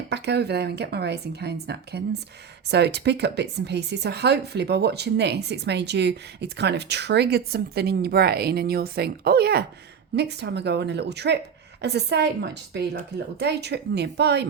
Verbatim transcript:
back over there and get my Raising Cane's napkins. So to pick up bits and pieces. So hopefully by watching this, it's made you, it's kind of triggered something in your brain and you'll think, oh yeah, next time I go on a little trip, as I say, it might just be like a little day trip nearby.